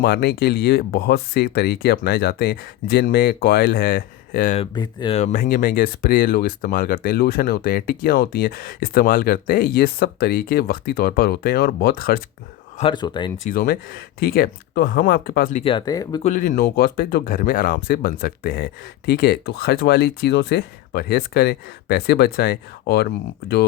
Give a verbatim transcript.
मारने के लिए बहुत से तरीके अपनाए जाते हैं, जिनमें कॉयल है, महंगे महंगे स्प्रे लोग इस्तेमाल करते हैं, लोशन होते हैं, टिक्कियाँ होती हैं, इस्तेमाल करते हैं। ये सब तरीके वक्ती तौर पर होते हैं और बहुत खर्च खर्च होता है इन चीज़ों में, ठीक है। तो हम आपके पास लेके आते हैं बिल्कुल ही नो कॉस्ट पे, जो घर में आराम से बन सकते हैं, ठीक है। तो खर्च वाली चीज़ों से परहेज़ करें, पैसे बचाएं और जो